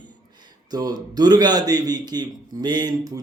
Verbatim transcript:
तो दुर्गा देवी की मेन पूजा